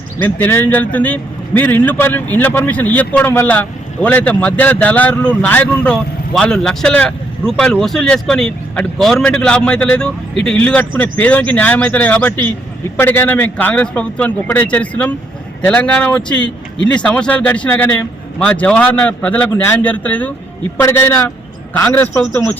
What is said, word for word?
మేము తెలియడం జరుగుతుంది. మీరు ఇండ్లు పర్ ఇండ్ల పర్మిషన్ ఇవ్వకపోవడం వల్ల ఎవరైతే మధ్యలో దళారులు నాయకులు ఉండో వాళ్ళు లక్షల రూపాయలు వసూలు చేసుకొని అటు గవర్నమెంట్కి లాభం అయితే లేదు, ఇటు ఇల్లు కట్టుకునే పేదోనికి న్యాయం అయితే లేదు. కాబట్టి ఇప్పటికైనా మేము కాంగ్రెస్ ప్రభుత్వానికి ఒకటే హెచ్చరిస్తున్నాం, తెలంగాణ వచ్చి ఇన్ని సంవత్సరాలు గడిచినా కానీ మా జవహర్ నగర్ ప్రజలకు న్యాయం జరుగుతలేదు. ఇప్పటికైనా కాంగ్రెస్ ప్రభుత్వం వచ్చిన